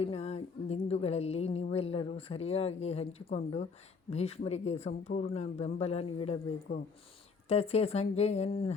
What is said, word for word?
ಬಿಂದುಗಳಲ್ಲಿ ನೀವೆಲ್ಲರೂ ಸರಿಯಾಗಿ ಹಂಚಿಕೊಂಡು ಭೀಷ್ಮರಿಗೆ ಸಂಪೂರ್ಣ ಬೆಂಬಲ ನೀಡಬೇಕು. ತಸ್ಯ ಸಂಜಯನ್